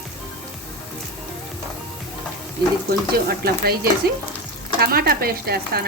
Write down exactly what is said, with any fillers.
ఇది కొంచెం అట్లా ఫ్రై చేసి టమాటా పేస్ట్ వేస్తాను.